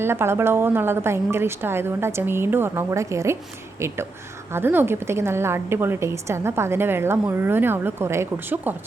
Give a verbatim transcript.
നല്ല പളപളോ എന്നുള്ളത് ഭയങ്കര ഇഷ്ടമായതുകൊണ്ട് അച്ഛൻ വീണ്ടും ഒരെണ്ണം കൂടെ കയറി ഇട്ടു. അത് നോക്കിയപ്പോഴത്തേക്ക് നല്ല അടിപൊളി ടേസ്റ്റായിരുന്നു. അപ്പോൾ അതിൻ്റെ വെള്ളം മുഴുവനും അവൾ കുറേ കുടിച്ചു. കുറച്ച്